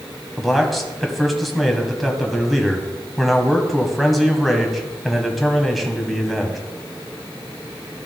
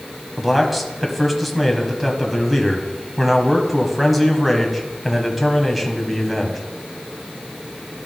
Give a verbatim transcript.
The blacks, at first dismayed at the death of their leader, were now worked to a frenzy of rage and a determination to be avenged.